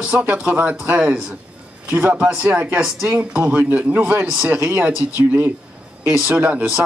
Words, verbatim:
mille neuf cent quatre-vingt-treize, tu vas passer un casting pour une nouvelle série intitulée « Et cela ne s'invente